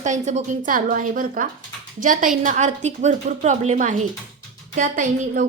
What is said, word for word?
ताईंचं booking चालू आहे बरं का. ज्या ताईंना आर्थिक भरपूर प्रॉब्लेम आहे त्या ताईंनी लवकर